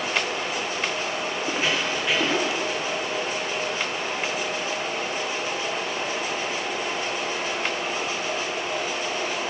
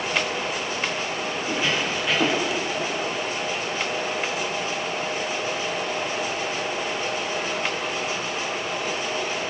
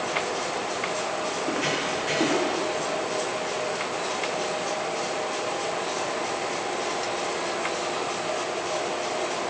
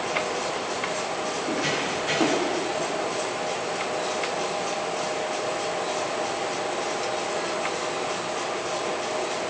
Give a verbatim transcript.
(no speech)